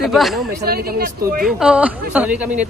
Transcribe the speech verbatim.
Diba? Ano, may sarili kami studio. Oo. May sarili kami